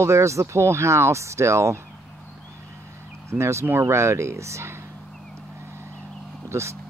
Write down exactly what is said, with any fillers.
Well, there's the pool house still. And there's more roadies. We'll just